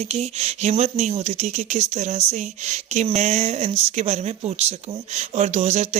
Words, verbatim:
की हिम्मत नहीं होती थी कि किस तरह से कि मैं इसके बारे में पूछ सकूं। और दो हज़ार